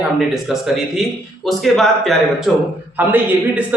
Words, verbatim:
हमने डिस्कस करी थी। उसके बाद प्यारे बच्चों हमने ये भी डिस्कस